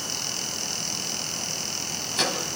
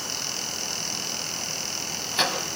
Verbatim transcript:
(no speech)